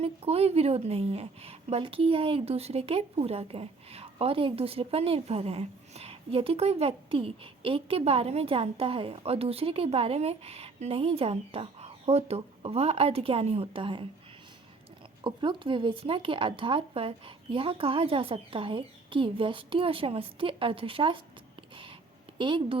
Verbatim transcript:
में कोई विरोध नहीं है, बल्कि यह एक दूसरे के पूरक हैं और एक दूसरे पर निर्भर हैं। यदि कोई व्यक्ति एक के बारे में जानता है और दूसरे के बारे में नहीं जानता हो तो वह अज्ञानी होता है। उपरोक्त विवेचना के आधार पर यह कहा जा सकता है कि व्यष्टि और समष्टि अर्थशास्त्र एक